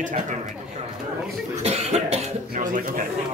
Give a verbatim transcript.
tapped in right. And I was like, okay.